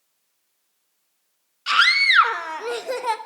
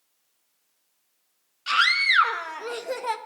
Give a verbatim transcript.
(no speech)